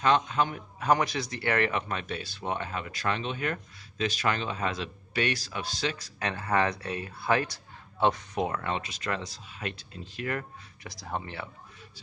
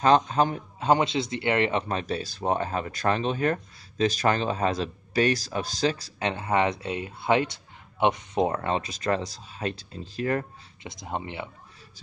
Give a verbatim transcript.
How, how, how much is the area of my base? Well, I have a triangle here. This triangle has a base of six and it has a height of four. I'll just draw this height in here just to help me out.